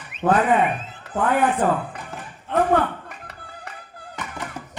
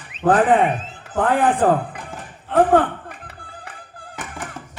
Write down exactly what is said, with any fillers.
வர பாயாசம். ஆமா